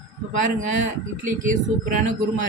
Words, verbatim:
இப்போ பாருங்கள், இட்லிக்கு சூப்பரான குருமா